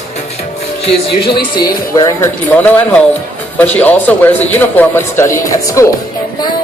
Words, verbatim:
She is usually seen wearing her kimono at home, but she also wears a uniform when studying at school.